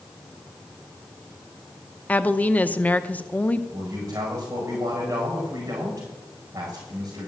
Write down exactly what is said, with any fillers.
Abilene is America's only... Will you tell us what we want to know if we don't? Asked Mister